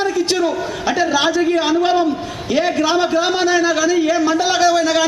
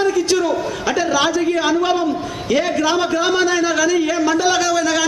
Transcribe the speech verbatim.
ఇచ్చారు అంటే రాజకీయ అనుభవం ఏ గ్రామ గ్రామానైనా కానీ ఏ మండలంగా అయినా కానీ